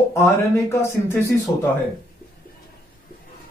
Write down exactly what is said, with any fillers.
RNA का synthesis होता है।